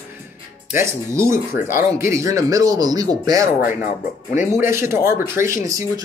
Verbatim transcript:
That's ludicrous. I don't get it. You're in the middle of a legal battle right now, bro. When they move that shit to arbitration and see what